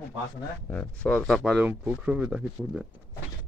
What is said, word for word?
Não passa, né? É, só atrapalhou um pouco, deixa eu ver daqui por dentro.